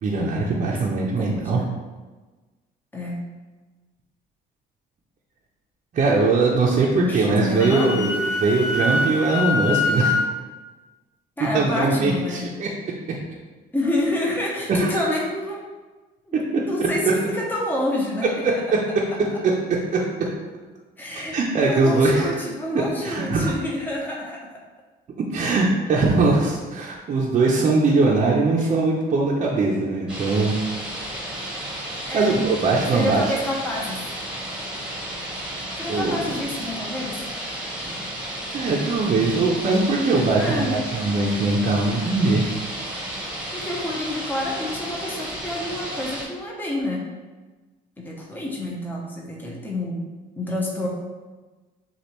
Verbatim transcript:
Milionário que bate no Mad Men, não? É. Cara, eu não sei por quê, mas Chuta logo. veio, veio o Trump e o Elon Musk na, Cara, na bate no mente. Mad. Então, nem, não, não sei se fica tão longe, né? É que Foi os bom dois, chute, foi bom chute. os, os dois são bilionários e não são muito bons da cabeça, né? Então, mas o o Batman Seria talvez bate. capazes. Seria capazes O, disso, né? Talvez. é, talvez. O, mas por que o Batman É, bate no Mad Men, então? Não entendi. porque o Coringa claramente é uma pessoa que tem alguma coisa que não é bem, né? Ele é doente mental. Você vê que ele tem um, um transtorno.